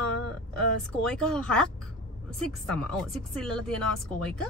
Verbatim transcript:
ස්කෝ එක හයක් සික්ස් තමයි. ඔව් සික්ස් ඉල්ලලා තියෙනවා ස්කෝ එක.